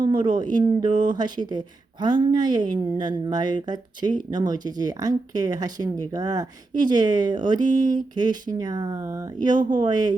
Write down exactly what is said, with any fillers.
으로 인도하시되 광야에 있는 말같이 넘어지지 않게 하신 이가 이제 어디 계시냐. 여호와의